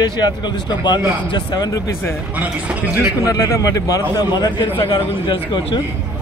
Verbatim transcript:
విదేశీ యాత్రికుల దృష్టిలో బాగా జస్ట్ సెవెన్ రూపీసే. ఇది చూసుకున్నట్లయితే మరి భారత మదర్ తెరిసా గారి గురించి తెలుసుకోవచ్చు.